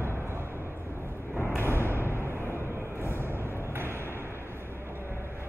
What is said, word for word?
(no speech)